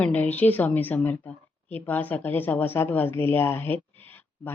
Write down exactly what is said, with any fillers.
मंडळी, श्री स्वामी समर्थ. हे पहा, सकाळचे सव्वा सात वाजलेले आहेत.